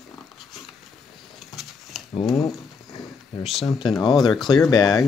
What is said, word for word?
Oh, there's something. Oh, they're clear bags.